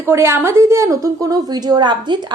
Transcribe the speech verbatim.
করে আমাদের দেওয়া নতুন কোনো ভিডিওর আপডেট